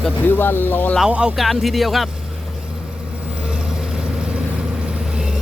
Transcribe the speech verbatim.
ก็ถือว่าหล่อเหลาเอาการทีเดียวครับ